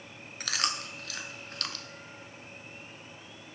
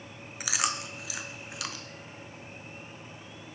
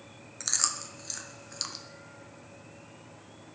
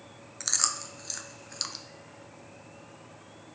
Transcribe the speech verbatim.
(no speech)